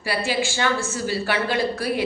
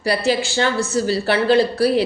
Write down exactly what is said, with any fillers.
பிரத்யக்ஷா visible, கண்களுக்கு